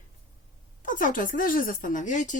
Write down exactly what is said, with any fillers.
A cały czas leży, zastanawiajcie